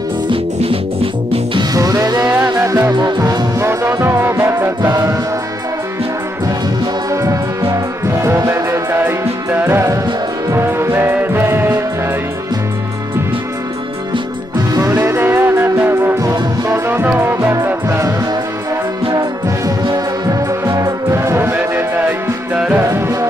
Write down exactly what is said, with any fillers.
それであなたも本物のバカさん。おめでたいったらおめでたい。それであなたも本物のバカさん。おめでたいったら